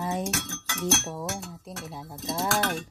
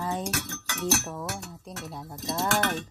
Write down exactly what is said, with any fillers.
ay dito natin ilalagay.